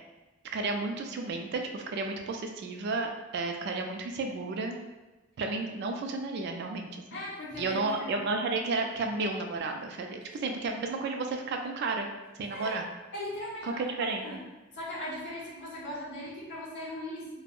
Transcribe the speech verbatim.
ficaria muito ciumenta, tipo, ficaria muito possessiva, é, ficaria muito insegura. Pra mim, não funcionaria, realmente, assim. É, porque E eu não, eu não acharia que, era, que é meu namorado. Eu faria, tipo assim, porque é a mesma coisa de você ficar com um cara sem namorar. é Qual que é a literalmente. diferença? Só que a diferença é que você gosta dele que pra você é ruim.